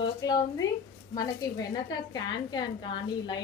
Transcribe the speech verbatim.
Work లో ఉంది. మనకి వెనక క్యాన్ క్యాన్ కానీ లైట్